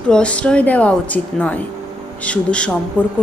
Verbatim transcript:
প্রশ্রয় দেওয়া উচিত নয়, শুধু সম্পর্ক